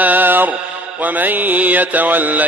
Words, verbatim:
ومن يتولى